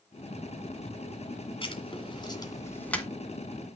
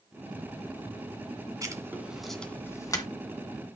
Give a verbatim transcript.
(no speech)